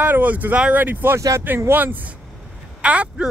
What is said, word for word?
It was because I already flushed that thing once after